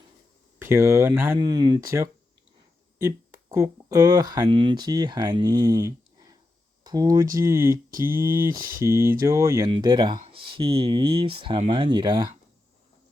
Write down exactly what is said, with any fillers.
변한적 입국어 한지하니 부지기 시조연대라 시위 사만이라.